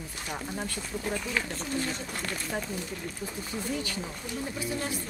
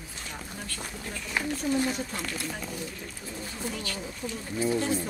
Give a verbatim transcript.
А нам ще прокуратура не може там достатньо просто фізично.